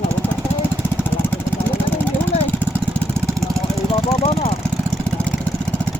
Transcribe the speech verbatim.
Ibabaw na.